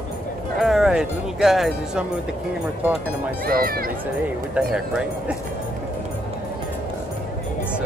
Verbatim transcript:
Alright, little guys, they saw me with the camera talking to myself and they said, hey, what the heck, right?